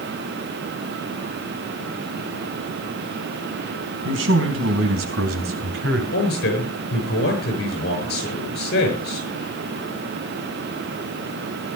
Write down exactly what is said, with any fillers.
He was shown into the ladies' presence and carried Olmsted, who collected these walks, sales.